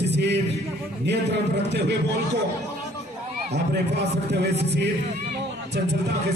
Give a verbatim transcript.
सिसीर नियंत्रण रखते हुए बॉल को आप पास रखते हुए सिसीर चंचलता के